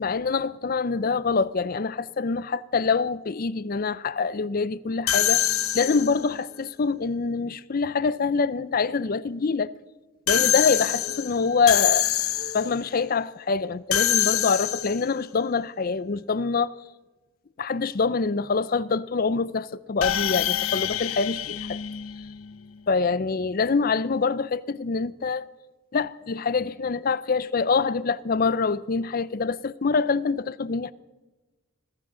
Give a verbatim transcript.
مع إن أنا مقتنعة إن ده غلط، يعني أنا حاسة إن أنا حتى لو بإيدي إن أنا أحقق لولادي كل حاجة، لازم برضه أحسسهم إن مش كل حاجة سهلة إن أنت عايزها دلوقتي تيجي لك، لإن ده هيبقى حاسسه إن هو فاهمة مش هيتعب في حاجة، ما أنت لازم برضه أعرّفك لإن أنا مش ضامنة الحياة ومش ضامنة ما حدش ضامن إن خلاص هافضل طول عمره في نفس الطبقة دي، يعني تقلبات الحياة مش بإيد حد. فيعني لازم أعلّمه برضه حتّة إن أنت لأ، الحاجة دي إحنا هنتعب فيها شوية، آه هاجيب لك ده مرّة و2 حاجة كده، بس في مرّة تالتة أنت تطلب منّي